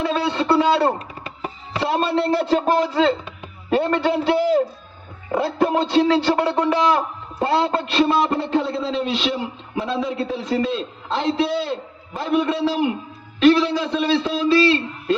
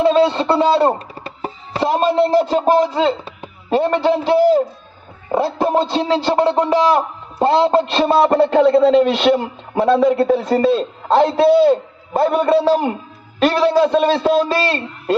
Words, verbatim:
వేసుకున్నాడు. సామాన్యంగా చెప్పవచ్చు ఏమిటంటే రక్తము చిందించబడకుండా పాప క్షమాపణ కలగదనే విషయం మనందరికీ తెలిసిందే. అయితే బైబిల్ గ్రంథం ఈ విధంగా సెలవిస్తా ఉంది.